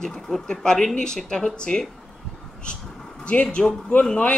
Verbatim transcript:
যেটি করতে পারেননি সেটা হচ্ছে যে যোগ্য নয়